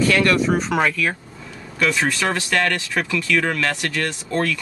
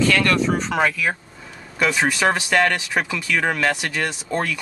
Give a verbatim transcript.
can go through from right here. Go through service status, trip computer, messages, or you can